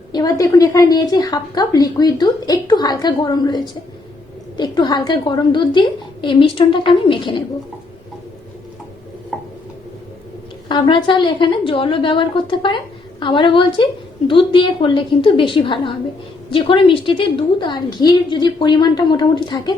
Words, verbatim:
এবার দেখুন এখানে নিয়েছি হাফ কাপ লিকুইড দুধ, একটু হালকা গরম রয়েছে। একটু হালকা গরম দুধ দিয়ে এই মিশ্রণটাকে আমি মেখে নেব। আপনারা চাইলে এখানে জলও ব্যবহার করতে পারেন। আবারও বলছি, দুধ দিয়ে করলে কিন্তু বেশি ভালো হবে। যে কোনো মিষ্টিতে দুধ আর ঘির যদি পরিমাণটা মোটামুটি থাকে